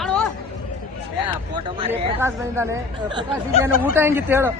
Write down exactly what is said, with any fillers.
ಪ್ರಕಾಶ್ ಬಂದಿದ್ದಾನೆ. ಪ್ರಕಾಶ್ ಊಟ ಹೆಂಗಿತ್ತು ಹೇಳು.